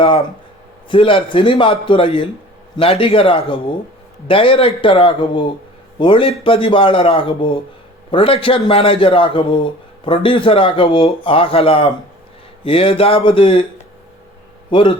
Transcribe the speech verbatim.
சிலர் சினிமா துறையில் நடிகராகவோ, டைரக்டராகவோ, ஒளிப்பதிவாளராகவோ, ப்ரொடக்ஷன் மேனேஜராகவோ, ப்ரொடியூசராகவோ ஆகலாம். ஏதாவது ஒரு